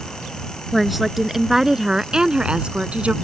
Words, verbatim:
When Schlichten invited her and her escort to join